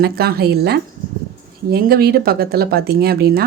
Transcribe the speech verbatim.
எனக்காக இல்லை, எங்கள் வீடு பக்கத்தில் பார்த்தீங்க அப்படின்னா